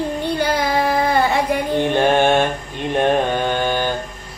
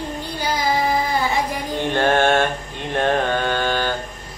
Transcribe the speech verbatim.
إلى أجل إلى إلى